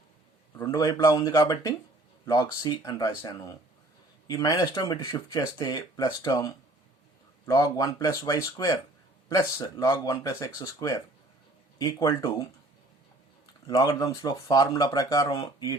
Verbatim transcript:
రెండు వైపులా ఉంది కాబట్టి లాగ్ సి అని రాశాను. ఈ మైనస్ టర్మ్ ఇటు షిఫ్ట్ చేస్తే plus term log one plus y square plus log one plus X square equal to లాగరిథమ్స్లో formula ప్రకారం ఈ